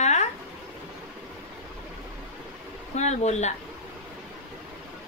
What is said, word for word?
कोणाला बोलला